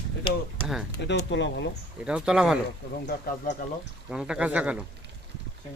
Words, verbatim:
এটাও হ্যাঁ এটাও তোলা ভালো, এটাও তোলা ভালো, রংটা কাজলা কালো, রংটা কাজলা কালো।